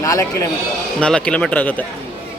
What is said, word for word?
ನಾಲ್ಕು ಕಿಲೋಮೀಟರ್ ನಾಲ್ಕು ಕಿಲೋಮೀಟರ್ ಆಗುತ್ತೆ.